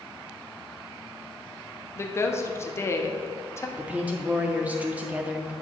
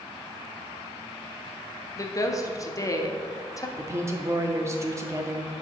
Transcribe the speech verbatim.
The ghost of today. The painted warriors drew together.